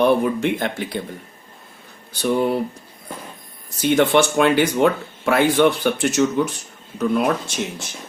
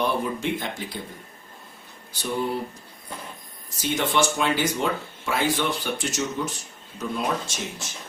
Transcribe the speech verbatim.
law would be applicable. So see, the first point is what? Price of substitute goods do not change.